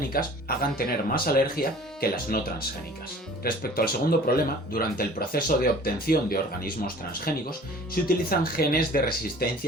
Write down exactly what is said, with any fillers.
hagan tener más alergia que las no transgénicas. Respecto al segundo problema, durante el proceso de obtención de organismos transgénicos se utilizan genes de resistencia